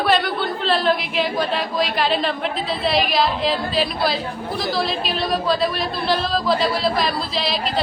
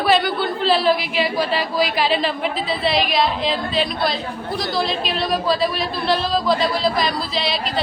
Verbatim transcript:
আমি কোন ফুলার লগে গিয়া কথা কই কারে নাম্বার দিতে যাই গিয়া এন তেন কয় কোনো দলের কেউ লগে কথা বলে তোমরা লগে কথা বলে আমি বুঝাই কি